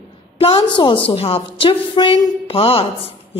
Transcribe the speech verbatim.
Plants also have different parts